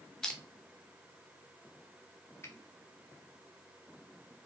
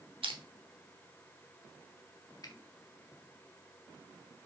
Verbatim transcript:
(no speech)